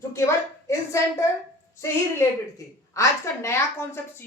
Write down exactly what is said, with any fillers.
जो केवल इन सेंटर से ही रिलेटेड थे। आज का नया कॉन्सेप्ट